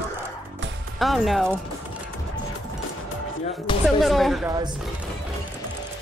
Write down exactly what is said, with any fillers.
Oh no. Yeah, we'll the little... Invader, guys.